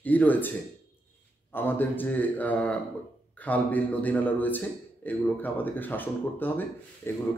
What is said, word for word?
ই রয়েছে আমাদের যে খাল বিল নদী নালা রয়েছে এগুলোকে আমাদেরকে শাসন করতে হবে, এগুলোকে